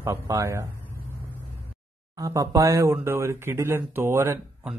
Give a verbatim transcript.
പപ്പായ. ആ പപ്പായ കൊണ്ട് ഒരു കിടിലൻ തോരൻ